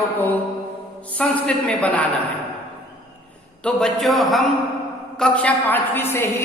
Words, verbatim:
को संस्कृत में बनाना है। तो बच्चों हम कक्षा पांचवी से ही